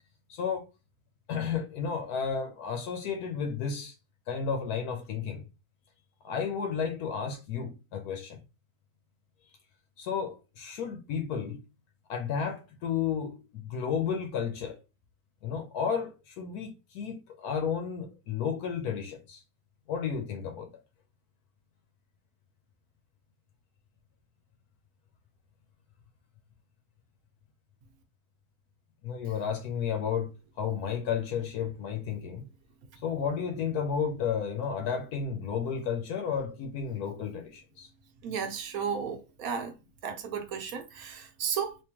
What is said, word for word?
So, you know, uh, associated with this kind of line of thinking, I would like to ask you a question. So, should people adapt to global culture, you know, or should we keep our own local traditions? What do you think about that? No, you were asking me about how my culture shaped my thinking. So, what do you think about uh, you know adapting global culture or keeping local traditions? Yes, so yeah, that's a good question. So